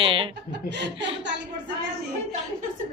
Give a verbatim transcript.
তালি করছে বেশি